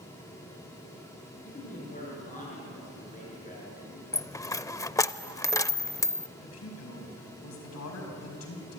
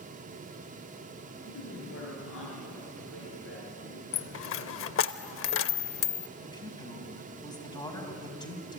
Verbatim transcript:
Was the daughter of the two